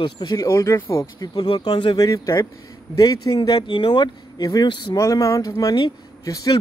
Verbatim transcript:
especially older folks, people who are conservative type, they think that, you know what, if it's a small amount of money, you're still